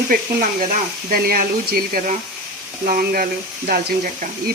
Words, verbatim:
పెట్టుకున్నాం కదా ధనియాలు జీలకర్ర లవంగాలు దాల్చిన చెక్క ఈ